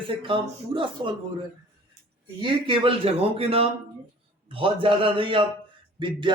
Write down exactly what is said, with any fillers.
से काम पूरा सॉल्व हो रहा है। ये केवल जगहों के नाम बहुत ज्यादा नहीं, आप विद्या